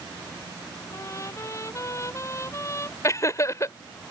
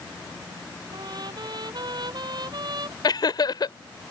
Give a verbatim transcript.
(no speech)